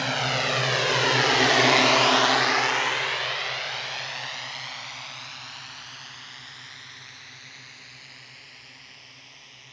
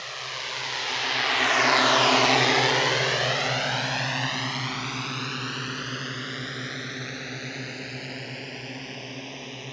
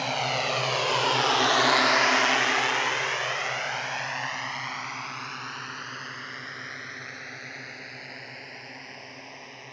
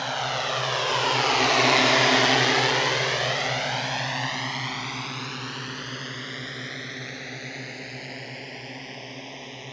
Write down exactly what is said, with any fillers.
(no speech)